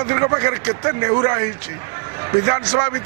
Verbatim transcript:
ପାଖରେ କେତେ ନେହୁରା ହେଇଛି ବିଧାନସଭା